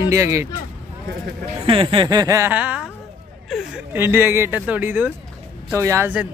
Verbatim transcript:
India gate India gate है थोड़ी दूर, तो यहाँ से